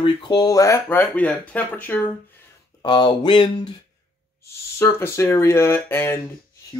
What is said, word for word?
Recall that, right? We have temperature, uh, wind, surface area, and